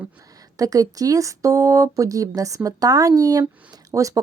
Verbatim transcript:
таке тісто, подібне сметані. Ось